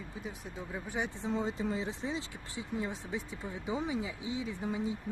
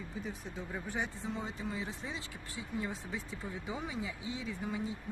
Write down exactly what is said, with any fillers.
Буде все добре. Бажаєте замовити мої рослиночки, пишіть мені в особисті повідомлення і різноманітні